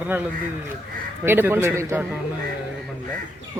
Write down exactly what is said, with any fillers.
மறுநாள் வந்து எடுப்போம்னு சொல்லிட்டாங்க.